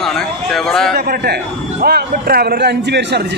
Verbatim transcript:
പക്ഷെ ഇവിടെ ട്രാവലർ അഞ്ചു പേര് ഛർദ്ദിച്ചു.